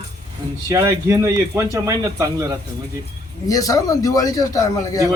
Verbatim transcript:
आणि शेळ्या घेणं हे कोणत्या महिन्यात चांगलं राहतं? म्हणजे हे सांग ना, दिवाळीच्याच टायमाला घ्या.